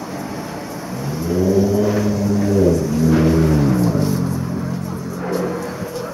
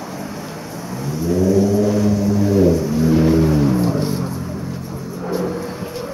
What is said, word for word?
(no speech)